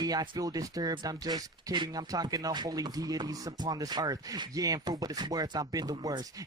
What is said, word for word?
I feel disturbed, I'm just kidding. I'm talking to holy deities upon this earth. Yeah, and for what it's worth, I've been the worst.